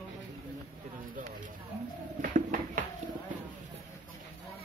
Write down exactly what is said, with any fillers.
तिरंगा वाला